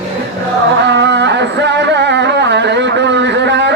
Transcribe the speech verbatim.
আসসালামু আলাইকুম।